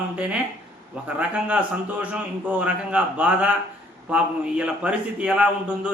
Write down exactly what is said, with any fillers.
ఉంటేనే ఒక రకంగా సంతోషం, ఇంకో రకంగా బాధ. పాపం వీళ్ళ పరిస్థితి ఎలా ఉంటుందో